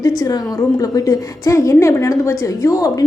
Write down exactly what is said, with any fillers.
பிடிச்சிக்கிறாங்க ரூமுக்குள்ளே போயிட்டு, சே என்ன இப்படி நடந்து போச்சு, ஐயோ அப்படின்னு